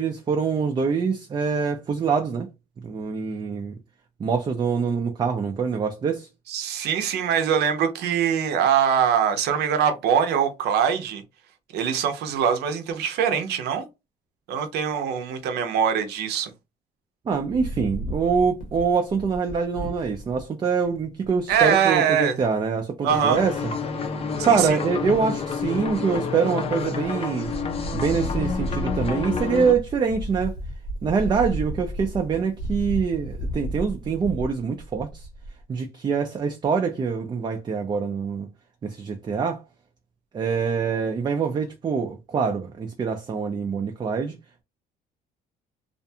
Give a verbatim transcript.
eles foram os dois é, fuzilados, né? Em mostras no, no, no carro, não foi um negócio desse? Sim, sim, mas eu lembro que, a, se eu não me engano, a Bonnie ou o Clyde, eles são fuzilados, mas em tempo diferente, não? Eu não tenho muita memória disso. Ah, enfim, o, o assunto na realidade não, não é isso, né? O assunto é o que que eu É, espero pro, pro é, é. G T A, né? A sua pergunta é Aham. essa? Sim, Cara, sim. e- eu acho que sim, o que eu espero é uma coisa bem, bem nesse sentido também, e seria diferente, né? Na realidade, o que eu fiquei sabendo é que tem, tem, uns- tem rumores muito fortes de que essa, a história que vai ter agora no, nesse G T A é, e vai envolver, tipo, claro, a inspiração ali em Bonnie e Clyde,